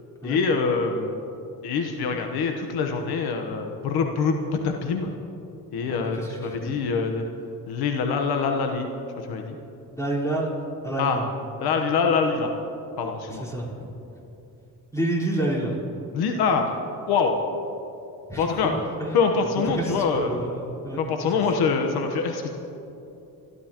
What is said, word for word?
et heu et je vais regarder toute la journée, heu, Brrr Brrr Patapim et heu, qu'est-ce que tu m'avais dit, heu, Les La La La La La Li, je crois que tu m'avais dit. Dalila, Dalila. Ah, La Li La La Lila. Pardon, C'est excuse-moi. ça. Lili li Lalila. Li ah! Waouh! Bon, en tout cas, peu importe son En tout nom, cas, tu c'est vois, sur, heu, heu, peu importe son nom, moi je ça m'a fait rire ce que